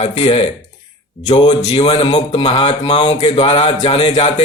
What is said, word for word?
आती है। जो जीवन मुक्त महात्माओं के द्वारा जाने जाते